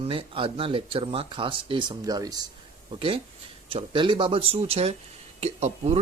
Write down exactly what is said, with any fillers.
તમને આજના લેક્ચરમાં ખાસ એ સમજાવીશ. ઓકે, ચલો પહેલી બાબત શું છે કે અપૂર્ણ